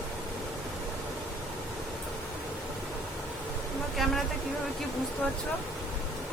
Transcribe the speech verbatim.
তোমরা ক্যামেরাতে কিভাবে কি বুঝতে পারছো